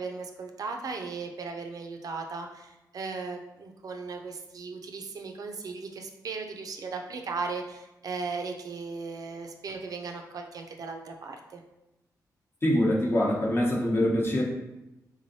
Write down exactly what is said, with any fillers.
Avermi ascoltata e per avermi aiutata, ehm, con questi utilissimi consigli che spero di riuscire ad applicare, ehm, e che spero che vengano accolti anche dall'altra parte. Figurati, guarda, per me è stato un vero piacere